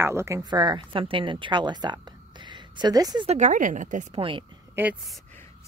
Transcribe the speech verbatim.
out looking for something to trellis up. So this is the garden at this point. It's